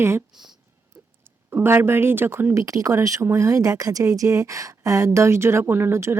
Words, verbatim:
বারবারই যখন বিক্রি করার সময় হয় দেখা যায় যে দশ জোড়া পনেরো জোড়া